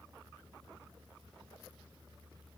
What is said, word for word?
(no speech)